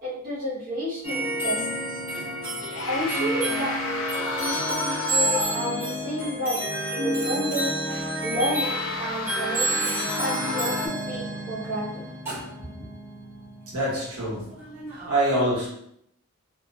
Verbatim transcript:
intergenerational justice. Ensuring that children have the same right to wonders, learning, and connection as we often take for granted. That's true. I also